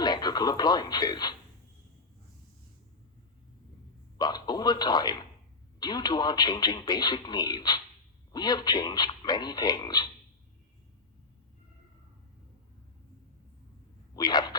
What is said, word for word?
electrical appliances. But over time, due to our changing basic needs, we have changed many things. We have